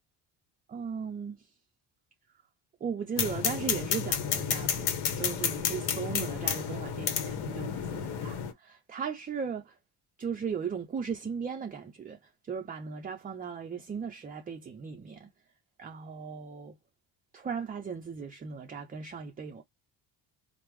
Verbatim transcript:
嗯，我不记得，但是也是讲哪吒的，就是你去搜哪吒的动画电影，肯定就能搜到它。它是就是有一种故事新编的感觉，就是把哪吒放在了一个新的时代背景里面，然后突然发现自己是哪吒，跟上一辈有